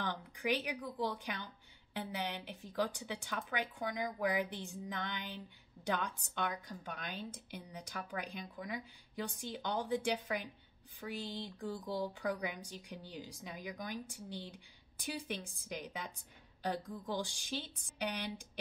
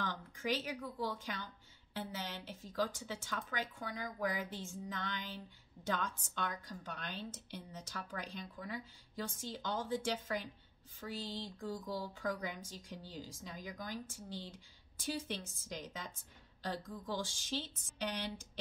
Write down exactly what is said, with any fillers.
Um, create your Google account, and then if you go to the top right corner where these nine dots are combined in the top right hand corner, you'll see all the different free Google programs you can use. Now you're going to need two things today. That's a Google Sheets and